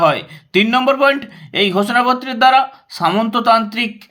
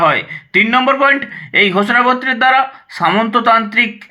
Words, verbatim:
হয়। তিন নম্বর পয়েন্ট, এই ঘোষণাপত্রের দ্বারা সামন্ততান্ত্রিক